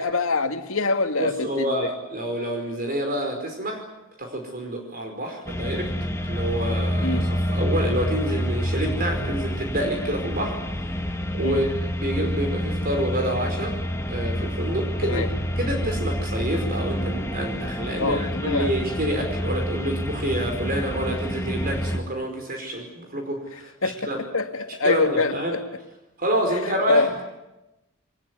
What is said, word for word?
بقى قاعدين فيها ولا بص هو بت... لو لو الميزانية بقى تسمح بتاخد فندق على البحر دايركت اللي هو صف أول، اللي هو تنزل من الشاليه بتاعك تنزل تدقلك كده في البحر، وبيجيب بيبقى فيه فطار وغدا وعشاء في الفندق كده كده. انت اسمك صيفنا او انت انت لان اللي يشتري اكل ولا تقول له اطبخي يا فلانه ولا تنزل تجيب لك مكرونه كيس عيش تطبخ لكم، مش كلام. ايوه خلاص انت رايح